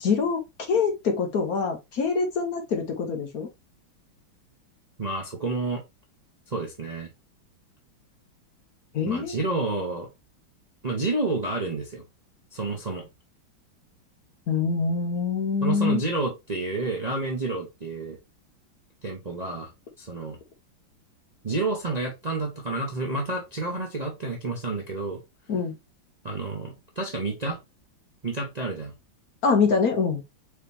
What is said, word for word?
二郎系ってことは系列になってるってことでしょ？まあそこもそうですね。えー、まあ二郎、まあ二郎があるんですよ、そもそも。うーんそもそも二郎っていうラーメン二郎っていう店舗がその二郎さんがやったんだったかな、なんかそれまた違う話があったような気もしたんだけど、うん、あの確か見た見たってあるじゃん。あ、見たね。うん。